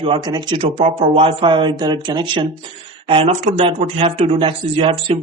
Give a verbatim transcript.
you are connected to a proper Wi-Fi or internet connection. And after that, what you have to do next is you have to simply